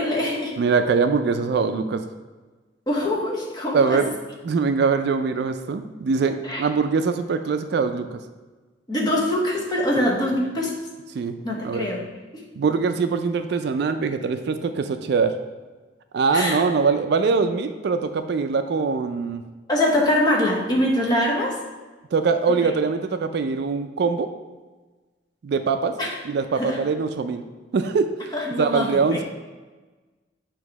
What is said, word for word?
Mira, acá hay hamburguesas a dos lucas. Uy, A ¿cómo ver, así? venga a ver, yo miro esto. Dice, hamburguesa super clásica a dos lucas. De dos lucas, pa- o sea, dos mil pesos. Sí, No te a ver. creo. Burger cien por ciento artesanal, vegetales frescos, queso cheddar. Ah, no, no vale. Vale dos mil, pero toca pedirla con... O sea, toca armarla. Y mientras la armas, Toca, obligatoriamente toca pedir un combo de papas y las papas valen ocho mil. O sea, valdría no, once.